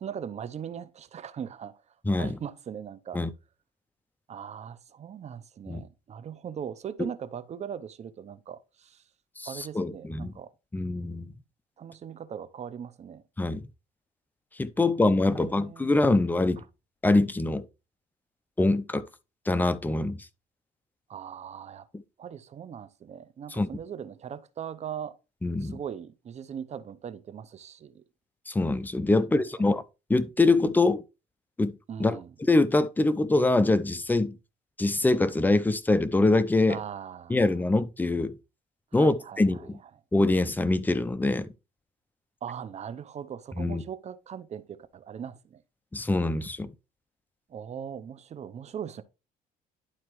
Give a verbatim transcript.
その中でも真面目にやってきた感がありはい。ますね、なんか。はい。ああ、そうなんすうん。ね。なるほど。そういったなんかバックグラウンド知るとなんか、あれですね、そうですね。なんかうーん。楽しみ方が変わりますね。はい。ヒップホッパーもやっへぱバックグラウえ。ンドありありきの音楽だなと思います。ああ、やっぱりそうなんすね。なんかそう。それぞれのキャラクターがうん。すごい如実に多分歌に出ますし。そうなんですよ。で、やっぱりその言ってること、ううん。ラップで歌ってることが、じゃあ実際、実生活、ライフスタイルどれだけああ。リアルなのっていうのをはいはい常にはいはい。オーディエンスは見てるので。ああ、なるほど。そこもうん。評価観点っていうか、あれなんすね。そうなんですよ。ああ、面白い面白いっすね。